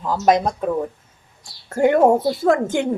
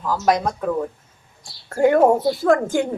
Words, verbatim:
หอมใบมะกรูดเคยโอ้ก็ส่วนจริง